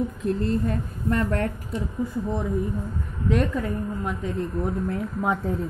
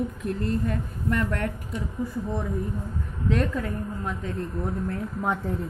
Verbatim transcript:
खिली है, मैं बैठ कर खुश हो रही हूँ, देख रही हूँ माँ तेरी गोद में, माँ तेरी